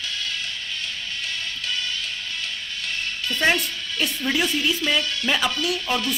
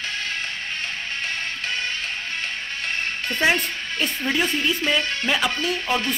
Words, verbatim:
तो फ्रेंड्स, इस video series में मैं अपनी और